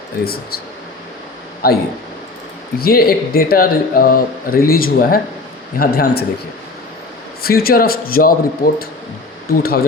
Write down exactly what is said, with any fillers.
Research. आइए, ये एक डेटा रिलीज हुआ है, यहाँ ध्यान से देखिए। Future of job report two thousand